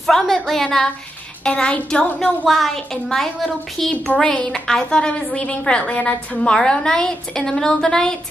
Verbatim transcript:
from Atlanta, and I don't know why in my little pea brain I thought I was leaving for Atlanta tomorrow night in the middle of the night,